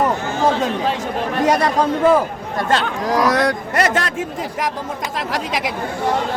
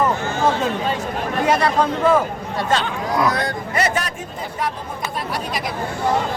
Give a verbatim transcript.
দুই হাজার কম দিব যা যা দিন